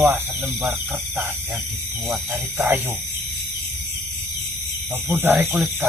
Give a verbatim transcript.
Dua selembar kertas yang dibuat dari kayu ataupun dari kulit kayu.